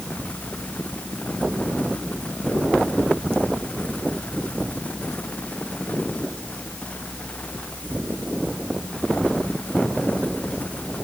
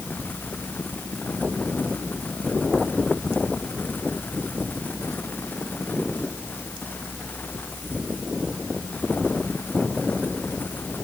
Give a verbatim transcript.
(no speech)